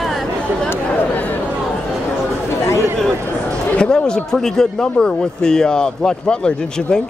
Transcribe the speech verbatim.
Hey, that was a pretty good number with the uh, Black Butler, didn't you think?